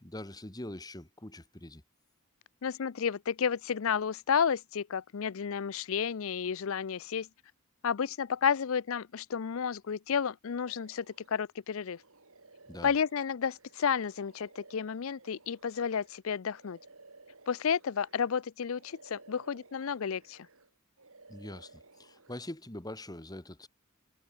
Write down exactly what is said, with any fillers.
даже если дела еще куча впереди. Ну смотри, вот такие вот сигналы усталости, как медленное мышление и желание сесть, обычно показывают нам, что мозгу и телу нужен все-таки короткий перерыв. Да. Полезно иногда специально замечать такие моменты и позволять себе отдохнуть. После этого работать или учиться выходит намного легче. Ясно. Спасибо тебе большое за этот